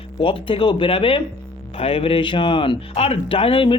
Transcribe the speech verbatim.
Pop থেকেও বেরাবে vibration. আর dynamic